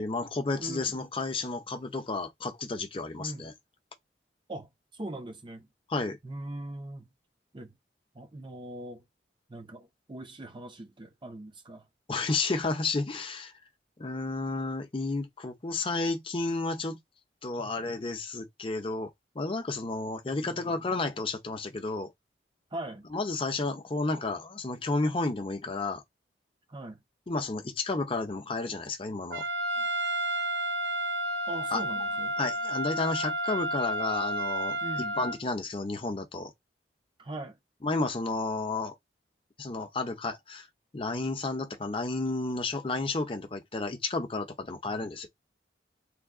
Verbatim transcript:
まあ、個別でその会社の株とか買ってた時期はありますね。うん、あ、そうなんですね。はい。うーん。え、あのー、なんか、美味しい話ってあるんですか？美味しい話。うーん、いい、ここ最近はちょっとあれですけど、まあ、なんかその、やり方がわからないっておっしゃってましたけど、はい。まず最初は、こうなんか、その興味本位でもいいから、はい。今そのいち株からでも買えるじゃないですか、今の。あ、そうなんですね。はい。あだいたいあのひゃく株からが、あの、一うん。般的なんですけど、日本だと。はい。まあ今その、その、あるか、ライン さんだったかな、ライン のしょ、ライン 証券とか言ったらいち株からとかでも買えるんですよ。